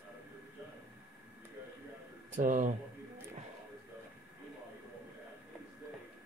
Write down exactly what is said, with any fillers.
So